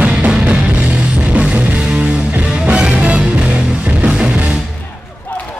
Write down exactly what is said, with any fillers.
(no speech)